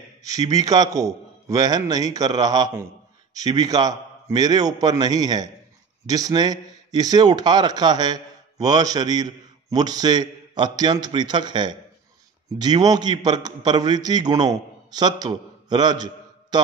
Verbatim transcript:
शिबिका को वहन नहीं कर रहा हूँ। शिबिका मेरे ऊपर नहीं है, जिसने इसे उठा रखा है वह शरीर मुझसे अत्यंत पृथक है। जीवों की प्रवृत्ति गुणों सत्व, रज,